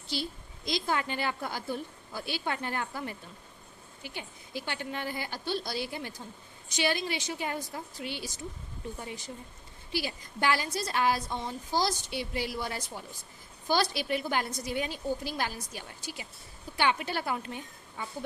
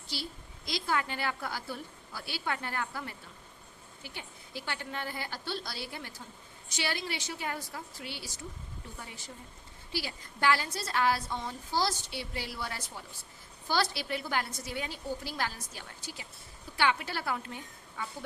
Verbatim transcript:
कि एक पार्टनर है आपका अतुल और एक पार्टनर है आपका मिथुन, ठीक है। एक पार्टनर है अतुल और एक है मिथुन। शेयरिंग रेशियो क्या है उसका, थ्री इज टू टू का रेशियो है, ठीक है। Balances as on first April were as follows. First April को बैलेंस दिए हुए यानी ओपनिंग बैलेंस दिया हुआ है, ठीक है। तो कैपिटल अकाउंट में आपको